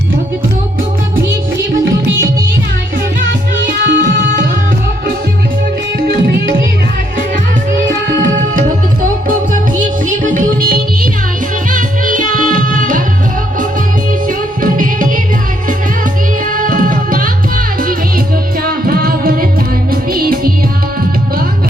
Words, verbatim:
Bang